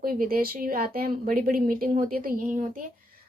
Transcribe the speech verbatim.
कोई विदेशी आते हैं, बड़ी बड़ी मीटिंग होती है तो यहीं होती है।